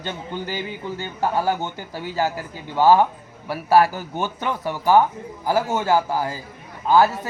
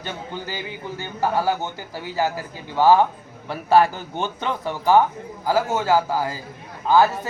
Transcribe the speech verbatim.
जब कुलदेवी कुलदेवता अलग होते तभी जाकर के विवाह बनता है, क्योंकि गोत्र सबका अलग हो जाता है। आज से